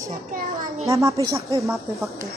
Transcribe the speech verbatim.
Là, mappe chaque peu, mappe, mappe.